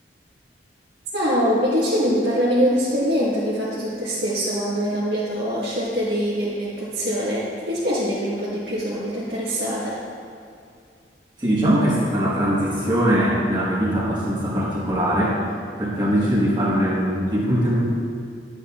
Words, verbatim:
Ciao, mi dicevi di parlare di un esperimento che hai fatto su te stesso quando hai cambiato scelte di, di alimentazione. Ti dispiace dirmi un po' di più, sono molto interessata. Sì, diciamo che è stata una transizione nella mia vita abbastanza particolare, perché ho deciso di fare un, di punto